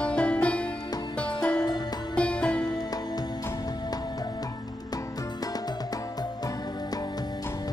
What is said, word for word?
(no speech)